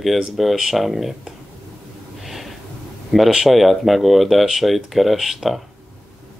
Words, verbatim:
egészből semmit, mert a saját megoldásait kereste.